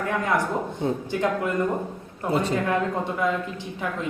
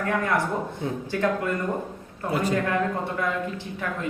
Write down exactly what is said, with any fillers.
আগে আমি আসবো চেক আপ করে নেবো তখনই দেখা যাবে কতটা কি ঠিকঠাক হয়েছে।